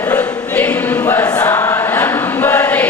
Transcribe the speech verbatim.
वसानं वरे